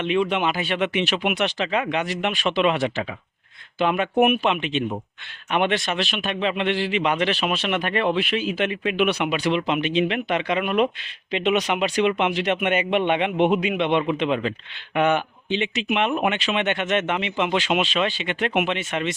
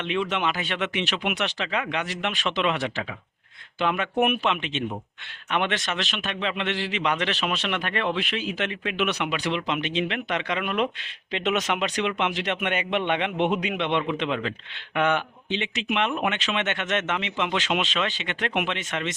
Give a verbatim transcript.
লিউর দাম আঠাইশ হাজার তিনশো পঞ্চাশ টাকা, গাজির দাম সতেরো হাজার টাকা। তো আমরা কোন পাম্পটি কিনবো? আমাদের সাজেশন থাকবে, আপনাদের যদি বাজারে সমস্যা না থাকে অবশ্যই ইতালির পেড্রোলো সাবমার্সিবল পাম্পটি কিনবেন। তার কারণ হলো পেড্রোলো সাবমার্সিবল পাম্প যদি আপনারা একবার লাগান বহুদিন ব্যবহার করতে পারবেন। ইলেকট্রিক মাল অনেক সময় দেখা যায় দামি পাম্পের সমস্যা হয়, সেক্ষেত্রে কোম্পানির সার্ভিস